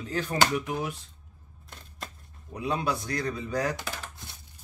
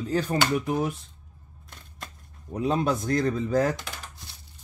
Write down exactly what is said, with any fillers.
الايرفون بلوتوث واللمبه صغيره بالبيت.